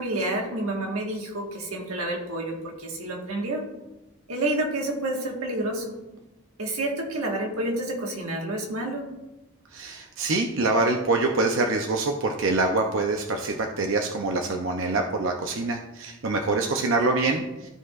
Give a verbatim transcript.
Familiar, mi mamá me dijo que siempre lave el pollo porque así lo aprendió. He leído que eso puede ser peligroso. ¿Es cierto que lavar el pollo antes de cocinarlo es malo? Sí, lavar el pollo puede ser riesgoso porque el agua puede esparcir bacterias como la salmonela por la cocina. Lo mejor es cocinarlo bien